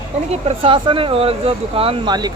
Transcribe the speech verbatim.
यानी कि प्रशासन और जो दुकान मालिक